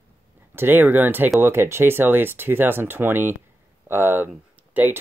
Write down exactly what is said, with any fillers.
Today we're going to take a look at Chase Elliott's two thousand twenty um, Daytona